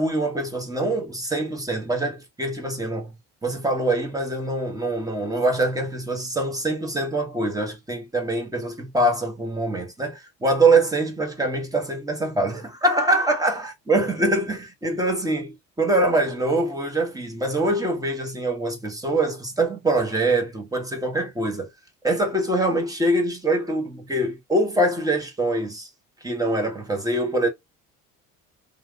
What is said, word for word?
fui uma pessoa, assim, não cem por cento, mas já, porque, tipo assim, eu não, você falou aí, mas eu não, não, não, não achar que as pessoas são cem por cento uma coisa. Eu acho que tem também pessoas que passam por momentos, né? O adolescente praticamente está sempre nessa fase. Mas, então, assim, quando eu era mais novo, eu já fiz. Mas hoje eu vejo, assim, algumas pessoas, você está com um projeto, pode ser qualquer coisa. Essa pessoa realmente chega e destrói tudo, porque ou faz sugestões que não era para fazer, ou, por